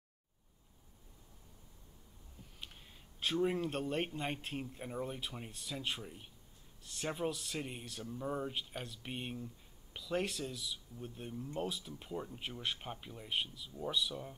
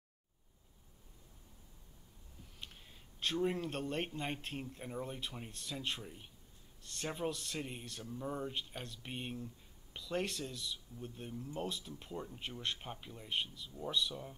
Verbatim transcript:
During the late nineteenth and early twentieth century, several cities emerged as being places with the most important Jewish populations: Warsaw,